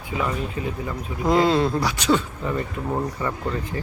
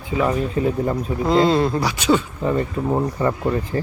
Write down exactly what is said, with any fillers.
ছিল আমি ফেলে দিলাম ছবিতে, আমি একটু মন খারাপ করেছে।